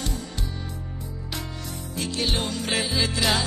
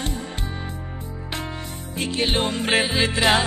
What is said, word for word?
y que el hombre retrata